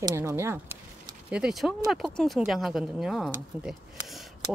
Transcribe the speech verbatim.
내놓으면 얘들이 정말 폭풍 성장하거든요. 근데